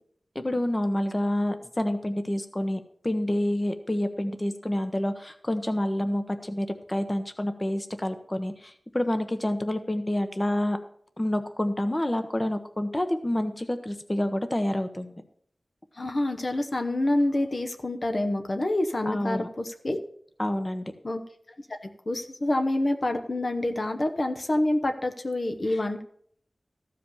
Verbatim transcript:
ఇప్పుడు నార్మల్‌గా శనగపిండి తీసుకొని, పిండి బియ్యపిండి తీసుకొని, అందులో కొంచెం అల్లము, పచ్చిమిరపకాయ దంచుకున్న పేస్ట్ కలుపుకొని, ఇప్పుడు మనకి జంతికల పిండి ఎట్లా నొక్కుకుంటామో అలా కూడా నొక్కుకుంటే అది మంచిగా క్రిస్పీగా కూడా తయారవుతుంది. ఆహా! చాలా సన్ననిది తీసుకుంటారేమో కదా! ఈ సన్న అవును. కారపూసకి? అవునండి. ఓకే. కానీ చాలా ఎక్కువ స సమయమే పడుతుందండి. దాదాపు ఎంత సమయం పట్టొచ్చు ఈ ఈ వంట?